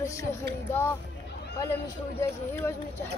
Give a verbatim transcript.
الشيخ رضا ولم يشهد وجه تحديد